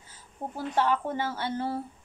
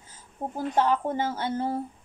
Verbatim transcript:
pupunta ako ng ano,